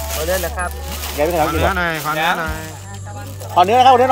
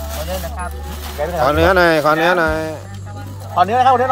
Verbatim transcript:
ขอเนื้อนะครับขอเนื้อหน่อยขอเนื้อหน่อยขอเนื้อนะครับ